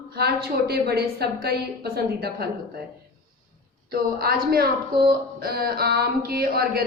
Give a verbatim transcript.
हर छोटे बड़े सबका ही पसंदीदा फल होता है। तो आज मैं आपको आम के और